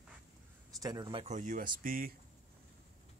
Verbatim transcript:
Standard micro U S B.